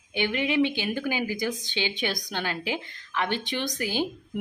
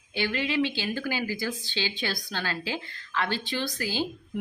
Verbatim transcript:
everyday మీకు ఎందుకు నేను రిజల్ట్స్ షేర్ చేస్తున్నానంటే అవి చూసి